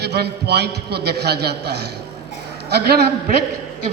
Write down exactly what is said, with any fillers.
Event point को देखा जाता है। अगर हम ब्रेक